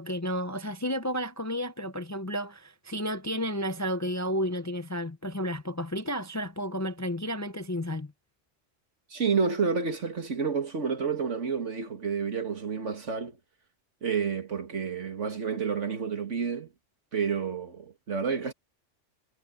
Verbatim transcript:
que no, o sea, sí le pongo a las comidas, pero por ejemplo, si no tienen, no es algo que diga, uy, no tiene sal. Por ejemplo, las papas fritas, yo las puedo comer tranquilamente sin sal. Sí, no, yo la verdad que sal casi que no consumo. La otra vez un amigo me dijo que debería consumir más sal, eh, porque básicamente el organismo te lo pide, pero la verdad que casi